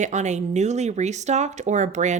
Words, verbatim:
on a newly restocked or a brand